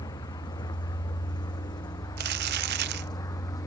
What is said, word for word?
(no speech)